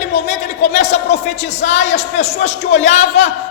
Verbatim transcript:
momento ele começa a profetizar e as pessoas que olhavam